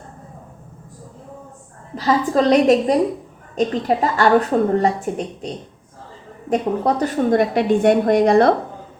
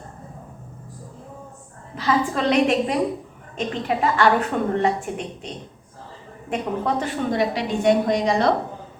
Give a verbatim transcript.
ভাঁজ করলেই দেখবেন এই পিঠাটা আরও সুন্দর লাগছে দেখতে। দেখুন কত সুন্দর একটা ডিজাইন হয়ে গেল।